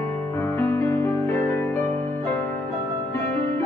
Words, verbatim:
(no speech)